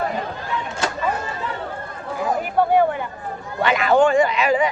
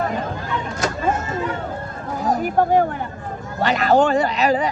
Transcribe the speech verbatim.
Hindi pa kayo, wala. Wala, wala, wala.